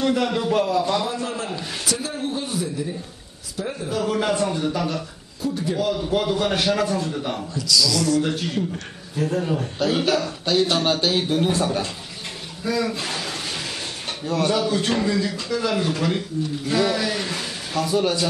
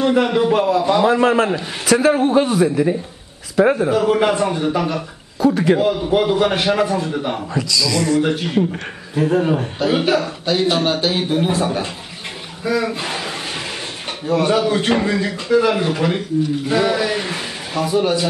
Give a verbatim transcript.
man man center ku kazu zende ne spera de ko na sang de tang ka khut ke ko ko dukan shana sang de tang logon unda chi de de no tai ta tai ta na tai dun dun sang da yo za tu chung din ji te da ni ko ni ai